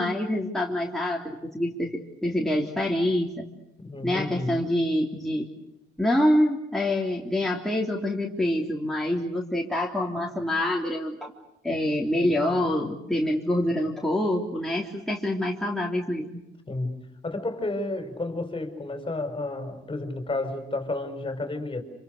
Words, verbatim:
mais resultado mais rápido, conseguisse perceber a diferença, uhum. né? A questão de, de não é, ganhar peso ou perder peso, mas de você estar com a massa magra é, melhor, ter menos gordura no corpo, né? Essas questões mais saudáveis mesmo. Sim. Até porque quando você começa a, por exemplo, no caso, tá falando de academia,